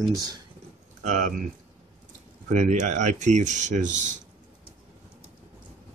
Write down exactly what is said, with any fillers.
and um, put in the I P, which is